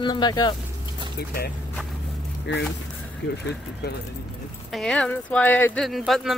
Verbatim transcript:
Send them back up. It's okay. You're in. You're in. I am. That's why I didn't button them.